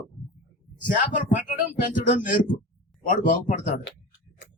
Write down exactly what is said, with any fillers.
చేపలు పట్టడం పెంచడం నేర్పు, వాడు బాగుపడతాడు.